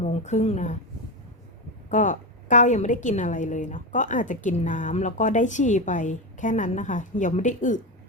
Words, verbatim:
โมงครึ่งนะก็ก้าวยังไม่ได้กินอะไรเลยเนาะก็อาจจะกินน้ำแล้วก็ได้ฉี่ไปแค่นั้นนะคะยังไม่ได้อึ